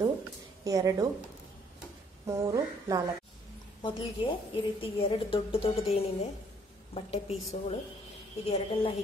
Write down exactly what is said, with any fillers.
ಎರಡು ಮೂರು ನಾಲ್ಕು. ಮೊದಲಿಗೆ ಈ ರೀತಿ ಎರಡು ದೊಡ್ಡ ದೊಡ್ಡದೇನಿದೆ ಬಟ್ಟೆ ಪೀಸುಗಳು ಇದೆರಡನ್ನ